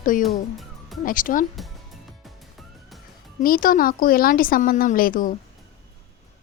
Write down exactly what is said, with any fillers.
To you. Next one, నీతో నాకు ఎలాంటి సంబంధం లేదు.